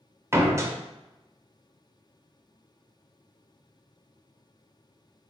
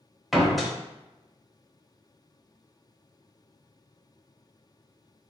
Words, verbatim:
(no speech)